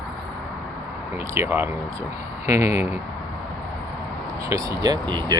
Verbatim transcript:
Які гарненькі. Щось їдять і їдять.